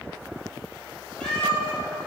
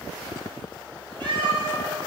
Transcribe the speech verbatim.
(no speech)